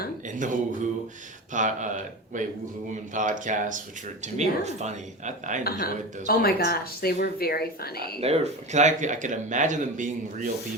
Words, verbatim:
in the Woohoo, pod, uh, wait, Woohoo Woman podcast, which were, to me yeah. were funny. I, I enjoyed uh-huh. those. Oh parts. My gosh, they were very funny. Uh, they were because I, I could imagine them being real people.